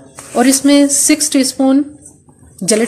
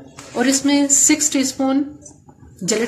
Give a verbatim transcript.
और इसमें six teaspoon